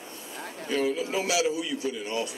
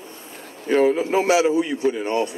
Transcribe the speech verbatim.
You know, no, no matter who you put in office.